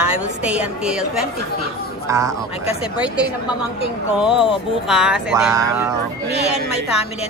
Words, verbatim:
I will stay until twenty-fifth. Ah, okay. Ay, kasi birthday ng pamangking ko bukas. And wow. Then, me and my family and